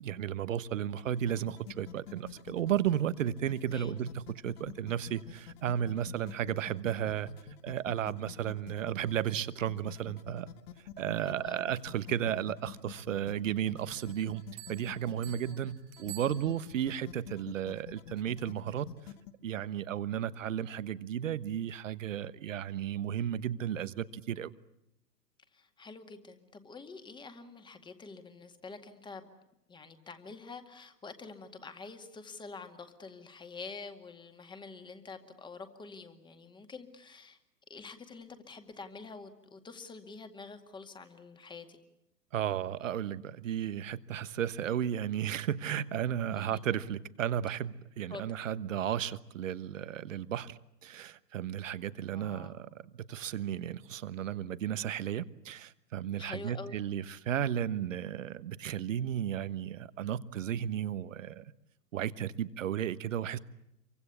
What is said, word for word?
يعني لمّا باوصل للمرحلة دي لازم آخُد شوية وقت لنَفْسي كده، وبرضه من وقت للتاني كده لو قدرت آخُد شوية وقت لنَفْسي، أعمل مثلًا حاجة باحبها، آآ ألعب مثلًا أنا باحب لعبة الشطرنج مثلًا، ف آآ أدخل كده ال أخطف جيمين أفصل بيهم، فدي حاجة مهمة جدًا، وبرضه في حتّة ال التنمية المهارات، يعني أو إن أنا أتعلّم حاجة جديدة، دي حاجة يعني مهمة جدًا لأسباب كتير أوي. حلو جدًا. طب قُل لي إيه أهم الحاجات اللي بالنسبة لك أنت يعني بتعملها وقت لمّا تبقى عايز تفصل عن ضغط الحياة والمهام اللي أنت بتبقى وراك كل يوم؟ يعني ممكن إيه الحاجات اللي أنت بتحب تعملها وت وتفصل بيها دماغك خالص عن الحياة دي؟ آه، أقول لِك بقى، دي حتّة حسّاسة أوي يعني أنا هاعترف لِك، أنا باحب يعني أنا اتفضل. حد عاشق لل للبحر، فمن الحاجات اللي أنا واو! بتفصلني يعني خصوصًا إن أنا من مدينة ساحلية، فمن حلو الحاجات أوي. اللي فعلًا بتخلّيني يعني أنَقّي ذهني و وأعيد ترتيب أوراقي كده وأحس